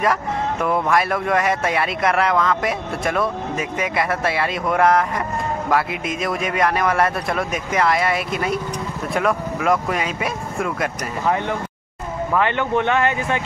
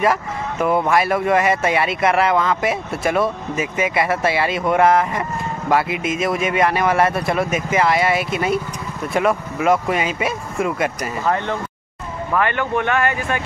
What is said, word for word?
तो भाई लोग जो है तैयारी कर रहा है वहाँ पे, तो चलो देखते हैं कैसा तैयारी हो रहा है। बाकी डीजे उजे भी आने वाला है, तो चलो देखते आया है कि नहीं। तो चलो ब्लॉग को यहीं पे शुरू करते हैं। भाई लोग भाई लोग बोला है जैसा